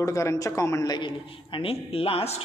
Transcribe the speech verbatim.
जोडकारांच्या कॉमनला गेली आणि लास्ट